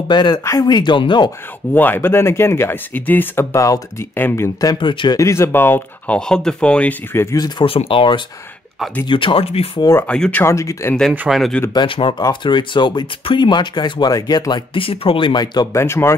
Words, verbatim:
better? I really don't know why. But then again, guys, it is about the ambient temperature. It is about how hot the phone is. If you have used it for some hours, uh, did you charge before? Are you charging it and then trying to do the benchmark after it? So it's pretty much, guys, what I get. Like, this is probably my top benchmark.